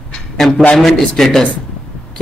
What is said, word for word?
employment status